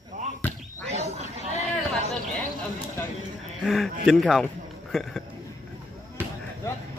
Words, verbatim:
Chính không.